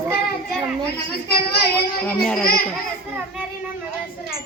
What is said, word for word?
Ramya Radhika